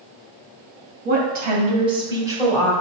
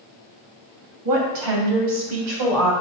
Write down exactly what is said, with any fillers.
What tender, speechful